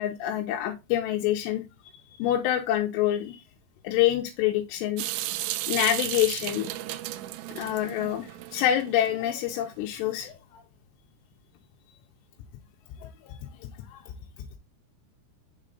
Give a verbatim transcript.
uh, the optimization, motor control, range prediction, navigation, or uh, self diagnosis of issues.